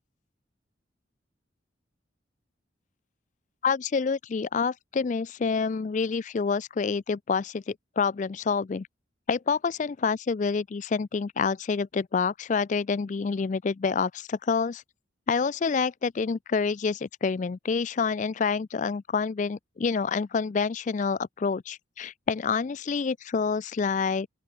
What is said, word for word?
Absolutely. Optimism really fuels creative positive problem solving. I focus on possibilities and think outside of the box rather than being limited by obstacles. I also like that it encourages experimentation and trying to unconven you know, unconventional approach. And honestly, it feels like